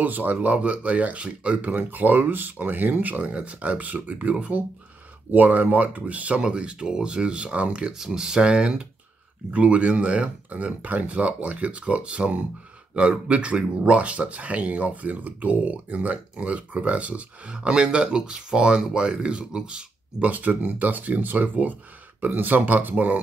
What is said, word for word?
I love that they actually open and close on a hinge. I think that's absolutely beautiful. What I might do with some of these doors is um, get some sand, glue it in there, and then paint it up like it's got some, you know, literally rust that's hanging off the end of the door in that in those crevasses. I mean, that looks fine the way it is. It looks rusted and dusty and so forth. But in some parts of my